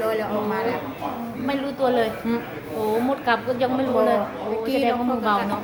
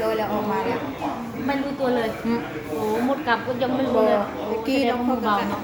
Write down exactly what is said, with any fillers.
โดยแล้วออกมาแล้วไม่รู้ตัวเลยโอ้หมดกลับก็ยังไม่รู้เลยเมื่อกี้น้องเขาเบา